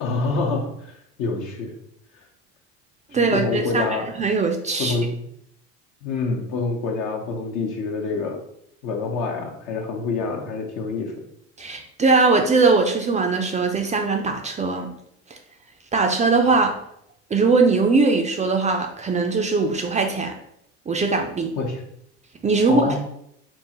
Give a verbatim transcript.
哦，有趣。是对，我不同觉得厦门国家、很有不同趣。嗯不同国家、不同地区的这个文化呀，还是很不一样的，还是挺有意思的。对啊，我记得我出去玩的时候在香港打车，打车的话，如果你用粤语说的话，可能就是五十块钱，五十港币。我天，你如果哦，